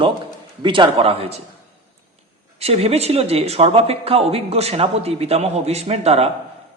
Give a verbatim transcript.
বিচার করা হয়েছে। সে ভেবেছিল যে সর্বাপেক্ষা অভিজ্ঞ সেনাপতি পিতামহ ভীষ্মের দ্বারা